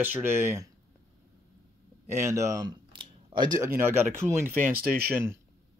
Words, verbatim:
yesterday, and um, I did, you know, I got a cooling fan station